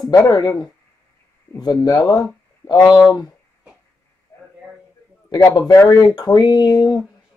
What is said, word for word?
better than vanilla. Um, they got Bavarian cream.